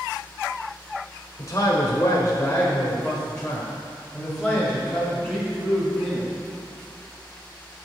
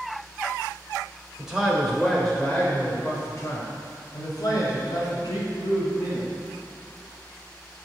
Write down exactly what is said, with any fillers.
The tie was wedged diagonally across the trunk, and the flames had cut a deep groove in it.